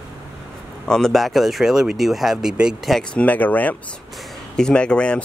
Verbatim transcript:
On the back of the trailer we do have the Big Tex Mega Ramps. These Mega Ramps